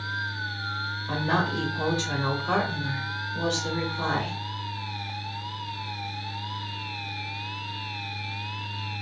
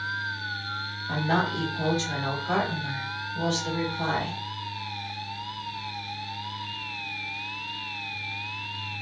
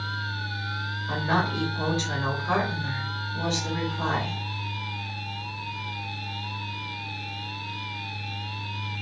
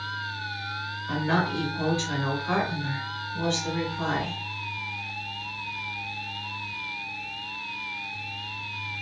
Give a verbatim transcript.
I'm not equal to an old gardener, was the reply.